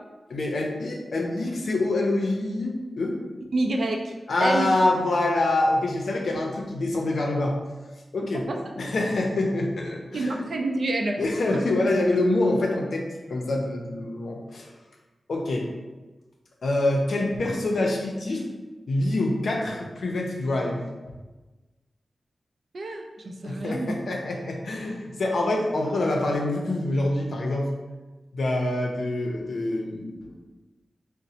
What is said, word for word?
Mais M I X C O L O J I E? Y. Ah, voilà! OK, je savais qu'il y avait un truc qui descendait vers le bas. OK. Une entraide duel. Voilà, j'avais le mot, en fait, en tête, comme ça, de de loin. OK. Heu, quel personnage fictif vit au quatre Privet Drive? J'en sais rien. C'est en vrai en vrai, on en a parlé beaucoup aujourd'hui, par exemple, d'un de de